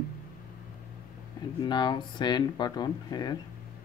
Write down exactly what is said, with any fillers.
and now send button here.